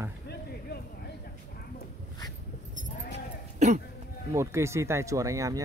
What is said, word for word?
Một cây si tay chuột anh em nhé.